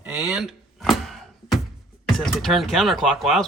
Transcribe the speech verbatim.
And since we turned counterclockwise,